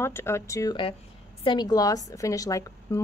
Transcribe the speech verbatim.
not uh, to a semi-gloss finish like